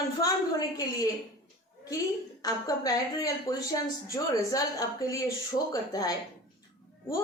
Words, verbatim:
confirm होने के लिए कि आपका प्लैनेटरी पोजीशंस जो रिजल्ट आपके लिए शो करता है वो